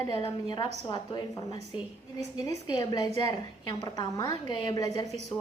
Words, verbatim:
dalam menyerap suatu informasi. Jenis-jenis gaya belajar. Yang pertama, gaya belajar visual.